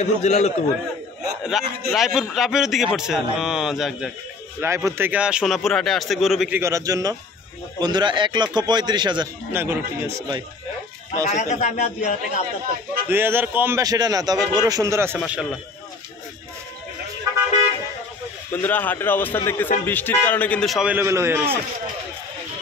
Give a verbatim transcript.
রায়পুর জেলা লক্ষ্মীপুর রায়পুর রায়পুরের দিকে পড়ছে। যাক যাক রায়পুর থেকে সোনাপুর হাটে আসছে গরু বিক্রি করার জন্য বন্ধুরা। এক লক্ষ পঁয়ত্রিশ হাজার না গরু ঠিক আছে ভাই, দুই হাজার কম বা সেটা না, তবে গরু সুন্দর আছে মাশাআল্লাহ। বন্ধুরা হাটের অবস্থা দেখতেছেন, বৃষ্টির কারণে কিন্তু সব এলোমেলো হয়ে গেছে।